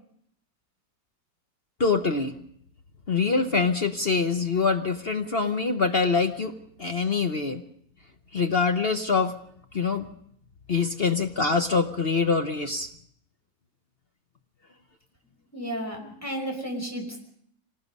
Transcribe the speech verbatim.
Totally. Real friendship says you are different from me, but I like you anyway, regardless of, you know, he can say caste or grade or race. Yeah, and the friendships